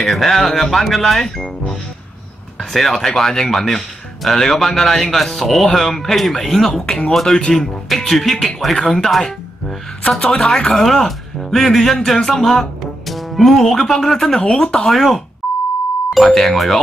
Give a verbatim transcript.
睇下個班吉拉，死啦！我睇慣英文添。誒，你個班吉拉應該係所向披靡，應該好勁喎對戰，激住 P 極為強大，實在太強啦，令人哋印象深刻。哇！我嘅班吉拉真係好大啊！哇，正喎！如果